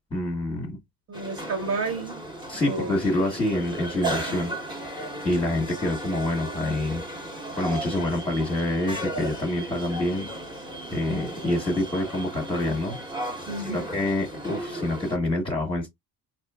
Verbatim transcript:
mm, en stand-by. sí, por decirlo así, en, en su inversión. Y la gente quedó como, bueno, ahí, bueno, muchos se fueron para el I C B S, que ya también pagan bien, eh, y ese tipo de convocatorias, ¿no? Sino que, uf, sino que también el trabajo en